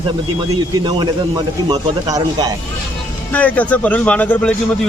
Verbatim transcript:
समितीमध्ये युती न होण्याचं नक्की महत्वाचं कारण काय? नाही, त्याचं पनवेल महानगरपालिकेमध्ये